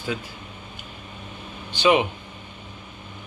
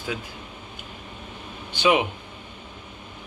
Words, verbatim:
So